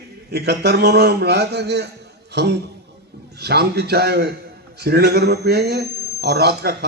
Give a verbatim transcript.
इकहत्तर में उन्होंने बुलाया था कि हम शाम की चाय श्रीनगर में पिएंगे और रात का